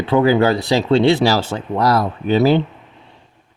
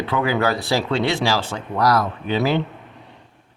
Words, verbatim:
The program drives at San Quentin is now. It's like, wow, you know what I mean?